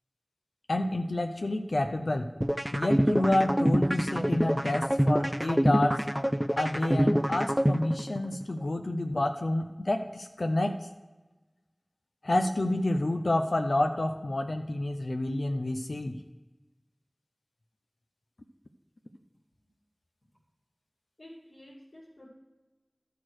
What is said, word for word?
and intellectually capable, yet you are told to sit in a desk for eight hours a day and ask permissions to go to the bathroom. That disconnects has to be the root of a lot of modern teenage rebellion, we say. It creates this